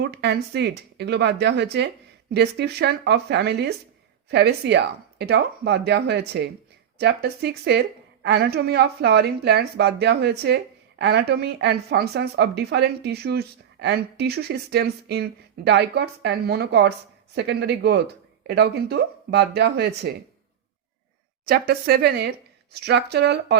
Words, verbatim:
fruit and seed এগুলো বাদ দেওয়া হয়েছে। description of families Fabaceae এটাও বাদ দেওয়া হয়েছে। চ্যাপ্টার সিক্স এর anatomy of flowering plants বাদ দেওয়া হয়েছে। anatomy and functions of different tissues and tissue systems in dicots and monocots secondary growth এটাও কিন্তু বাদ দেওয়া হয়েছে। চ্যাপ্টার সেভেন এর structural